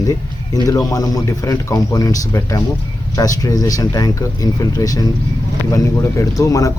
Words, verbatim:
ఉంది. ఇందులో మనము డిఫరెంట్ కాంపోనెంట్స్ పెట్టాము. పాస్టరైజేషన్ ట్యాంక్, ఇన్ఫిల్ట్రేషన్ ఇవన్నీ కూడా పెడుతూ మనకు